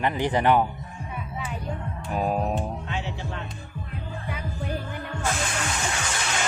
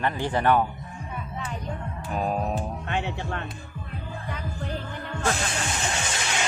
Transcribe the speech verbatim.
นั่นลิซานองหลายเยอะโอ้ขายได้จักล้านจักไปเงินน้ำหอม